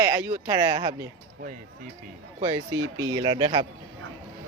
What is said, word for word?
อายุเท่าไหร่ครับนี่กล้วยสี่ปีกล้วยสี่ปีแล้วนะครับ